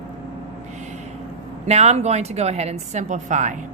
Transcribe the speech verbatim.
Now I'm going to go ahead and simplify.